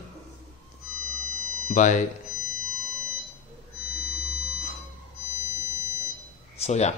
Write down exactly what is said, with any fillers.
by so yeah.